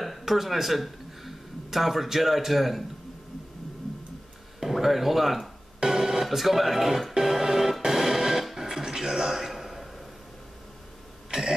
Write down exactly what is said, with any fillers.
person, I said, time for Jedi to end. Alright, hold on. Let's go back here. For the Jedi.